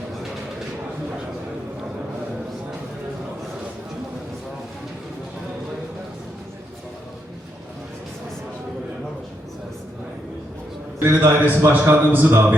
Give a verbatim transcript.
Dairesi Başkanlığımızı davet